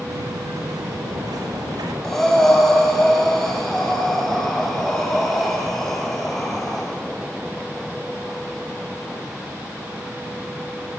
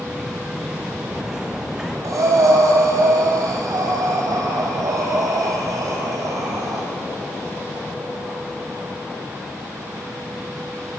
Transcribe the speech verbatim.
(no speech)